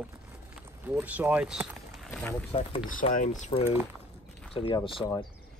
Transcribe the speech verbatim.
water sides, and exactly the same through to the other side.